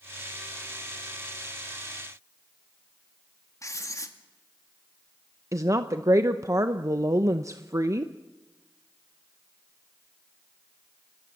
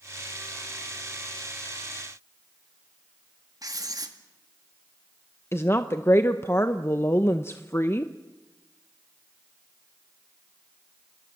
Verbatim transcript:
Is not the greater part of the lowlands free?